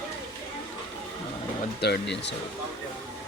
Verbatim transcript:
one third din. So